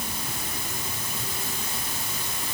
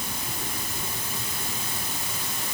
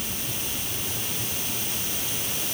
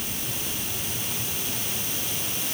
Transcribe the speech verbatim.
(no speech)